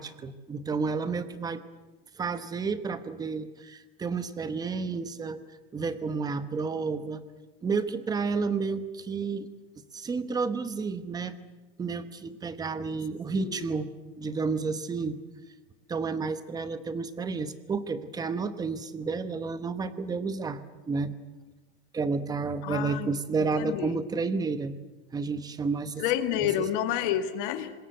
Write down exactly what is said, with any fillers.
Então, ela meio que vai fazer para poder ter uma experiência, ver como é a prova, meio que para ela meio que se introduzir, né? Meio que pegar ali o ritmo, digamos assim. Então, é mais para ela ter uma experiência. Por quê? Porque a nota em si dela, ela não vai poder usar, né? Porque ela, tá, ah, ela é considerada entendi. como treineira. A gente chama essa... Treineira, essas... o nome é esse, né?